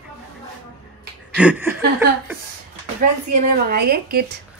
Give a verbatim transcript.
friends ये मैंने मंगाई है किट